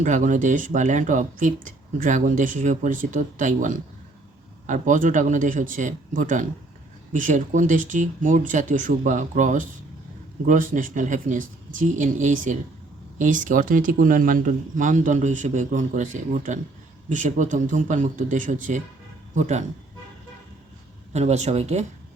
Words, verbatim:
ড্রাগনের দেশ বা ল্যান্ড অফ ফিফথ ড্রাগন দেশ হিসেবে পরিচিত তাইওয়ান। আর বজ্র ড্রাগনের দেশ হচ্ছে ভুটান। বিশ্বের কোন দেশটি মোট জাতীয় সুখ বা gross gross national happiness G N H এর এইচকে অর্থনৈতিক উন্নয়ন মানদণ্ড হিসেবে গ্রহণ করেছে ভুটান। বিশ্বের প্রথম ধূমপান মুক্ত দেশ হচ্ছে ভুটান। ধন্যবাদ সবাইকে।